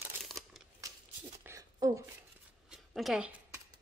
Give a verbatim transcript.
Oh, okay.